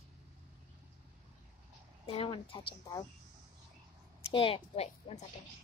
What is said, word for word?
I don't want to touch him though. Here, wait one second.